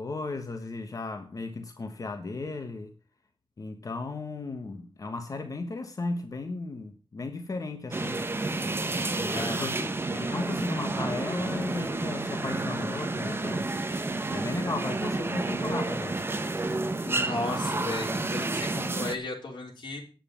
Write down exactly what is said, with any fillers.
coisas e já meio que desconfiar dele. Então, é uma série bem interessante, bem, bem diferente, assim. É, você não conseguiu matar ela, você se apaixonou, né? É bem legal, vai ter uma segunda temporada. Nossa, velho, eu tô vendo que